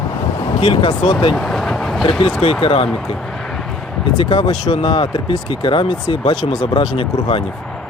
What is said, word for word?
кілька сотень трипільської кераміки. І цікаво, що на трипільській кераміці бачимо зображення курганів.